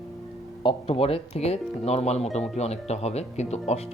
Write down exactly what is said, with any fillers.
অক্টোবরের থেকে নর্মাল মোটামুটি অনেকটা হবে, কিন্তু অষ্ট